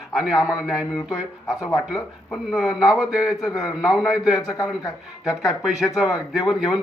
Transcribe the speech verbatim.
आणि आम्हाला न्याय मिळतोय असं वाटलं. पण नावं द्यायचं नाव नाही द्यायचं कारण काय, त्यात काय पैशाचं देवणघेवण